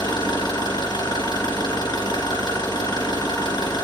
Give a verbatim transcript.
(no speech)